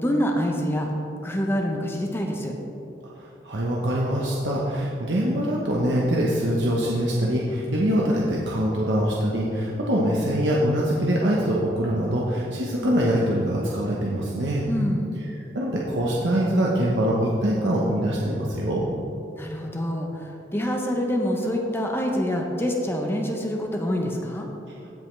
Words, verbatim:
どんな合図や工夫があるのか知りたいです。はい、わかりました。現場だとね、手で数字を示したり、指を立ててカウントダウンしたり、あと目線やうなずきで合図を送るなど、静かなやり取りが使われていますね。うん、なので、こうした合図が現場の一体感を生み出していますよ。なるほど。リハーサルでもそういった合図やジェスチャーを練習することが多いんですか？